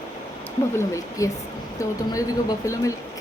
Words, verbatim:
Buffalo milk, yes. তো তোমরা যদি কেউ বাফেলো মিল্ক